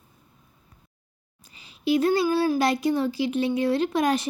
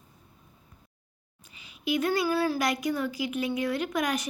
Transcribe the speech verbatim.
ഇത് നിങ്ങൾ ഉണ്ടാക്കി നോക്കിയിട്ടില്ലെങ്കിൽ ഒരു പ്രാവശ്യം